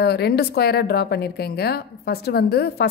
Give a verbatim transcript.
ரெண்டு ஸ்கொயரை draw பண்ணியிருக்கேங்க. First வந்து ஃபஸ்ட்